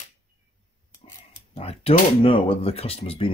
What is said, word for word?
I don't know whether the customer's been